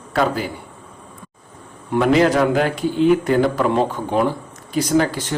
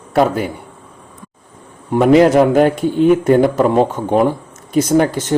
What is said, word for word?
ਕਰਦੇ ਨੇ। ਮੰਨਿਆ ਜਾਂਦਾ ਹੈ ਕਿ ਇਹ ਤਿੰਨ ਪ੍ਰਮੁੱਖ ਗੁਣ ਕਿਸੇ ਨਾ ਕਿਸੇ